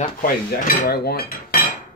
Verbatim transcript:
Not quite exactly where I want.